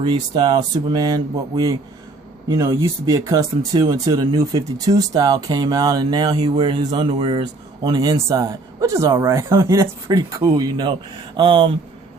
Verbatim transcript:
style Superman, what we, you know, used to be accustomed to until the new fifty-two style came out, and now he wears his underwears on the inside, which is all right. I mean, that's pretty cool, you know. Um,